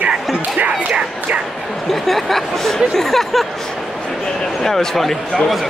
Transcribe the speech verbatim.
That was funny. That wasn't